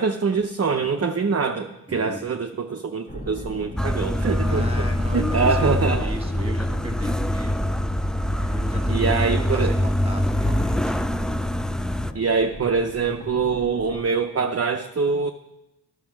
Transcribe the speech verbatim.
Questão de sono, eu nunca vi nada. Graças a Deus, porque eu sou muito, eu sou muito cagão. Isso, eu já perdi. E aí, por E aí, por exemplo, o meu padrasto